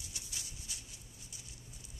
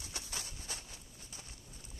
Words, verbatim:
(no speech)